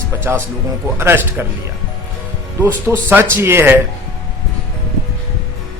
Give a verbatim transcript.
पचास लोगों को अरेस्ट कर लिया। दोस्तों, सच ये है